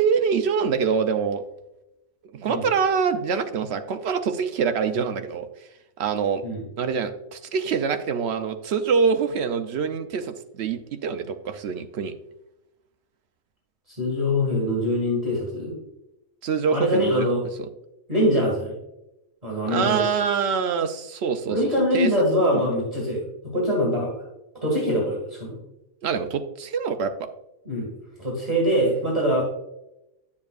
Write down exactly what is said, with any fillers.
ね、異常なんだけど、でも、コマプラじゃなくてもさ、コマプラ突撃兵だから異常なんだけど、あの、うん、あれじゃん、突撃兵じゃなくても、あの、通常歩兵の住人偵察っていたよね、どっか普通に国。通常歩兵の住人偵察通常歩兵の住人レンジャーズあの、ああ、そうそうそう。レンジャーズはまあめっちゃ強い。こっちはなんだ、突撃兵だこれ、しかも。あ、でも突兵なのか、やっぱ。うん、突兵で、まあただ、